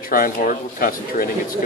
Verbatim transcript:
Trying hard, we're concentrating, it's good.